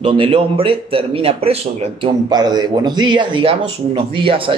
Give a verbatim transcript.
donde el hombre termina preso durante un par de buenos días, digamos, unos días